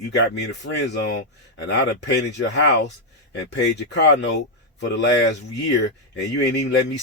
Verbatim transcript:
you got me in the friend zone, and I done painted your house and paid your car note for the last year, and you ain't even let me